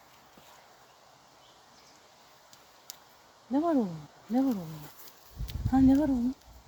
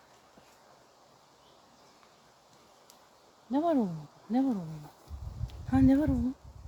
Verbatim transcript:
Ne var oğlum? Ne var oğlum? Ha ne var oğlum?